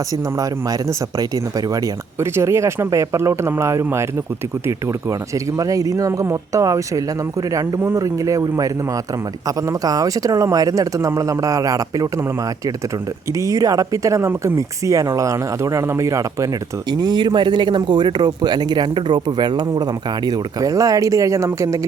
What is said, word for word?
ഗ്ലാസ്സിൽ നമ്മൾ ആ ഒരു മരുന്ന് സെപ്പറേറ്റ് ചെയ്യുന്ന പരിപാടിയാണ്. ഒരു ചെറിയ കഷ്ണം പേപ്പറിലോട്ട് നമ്മൾ ആ ഒരു മരുന്ന് കുത്തി കുത്തി ഇട്ട് കൊടുക്കുകയാണ്. ശരിക്കും പറഞ്ഞാൽ ഇതിൽ നിന്ന് നമുക്ക് മൊത്തം ആവശ്യമില്ല, നമുക്കൊരു രണ്ട് മൂന്ന് റിങ്ങിലെ ഒരു മരുന്ന് മാത്രം മതി. അപ്പം നമുക്ക് ആവശ്യത്തിനുള്ള മരുന്നെടുത്ത് നമ്മൾ നമ്മുടെ ആ അടപ്പിലോട്ട് നമ്മൾ മാറ്റിയെടുത്തിട്ടുണ്ട്. ഇത് ഈ ഒരു അടപ്പിൽ തന്നെ നമുക്ക് മിക്സ് ചെയ്യാനുള്ളതാണ്, അതുകൊണ്ടാണ് നമ്മൾ ഈ ഒരു അടപ്പ് തന്നെ എടുത്തത്. ഇനി ഈ ഒരു മരുന്നിലേക്ക് നമുക്ക് ഒരു ഡ്രോപ്പ് അല്ലെങ്കിൽ രണ്ട് ഡ്രോപ്പ് വെള്ളം കൂടെ നമുക്ക് ആഡ് ചെയ്ത് കൊടുക്കാം. വെള്ളം ആഡ് ചെയ്ത് കഴിഞ്ഞാൽ നമുക്ക് എന്തെങ്കിലും